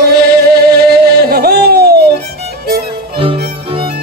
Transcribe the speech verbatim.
(no speech)